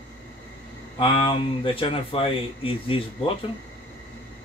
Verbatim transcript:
Um, the channel file is this button.